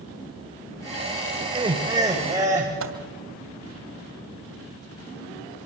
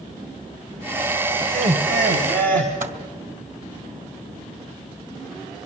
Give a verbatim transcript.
(no speech)